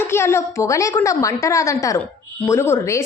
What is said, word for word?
రాజకీయాల్లో పొగ లేకుండా మంట రాదంటారు. మునుగు రేస్